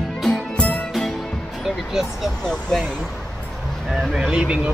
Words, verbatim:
So we just stopped our plane and we're leaving